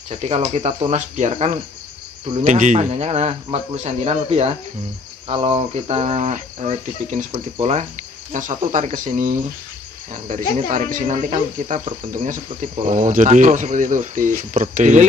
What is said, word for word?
Jadi kalau kita tunas biarkan dulunya kan panjangnya nah empat puluh sentimeter lebih ya. Hmm. Kalau kita eh, dibikin seperti bola, yang satu tarik ke sini, yang dari sini tarik ke sini, nanti kan kita berbentuknya seperti bola. Oh, jadi seperti itu di seperti